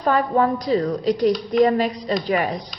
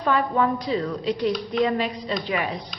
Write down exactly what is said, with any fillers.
five one two, it is D M X address.